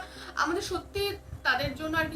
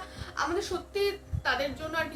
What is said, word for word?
আমাদের সত্যি তাদের জন্য আর